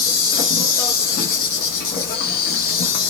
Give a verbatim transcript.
Buto.